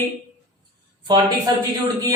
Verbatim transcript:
पैंतालीस सब्जी जुड़ गई